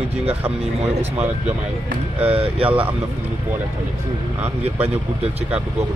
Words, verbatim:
ji nga xam ni mooy Ousmane Diomaye yàlla am na fu mu ñu boole tamit ah ngir bañ a guddal ci kàddu googu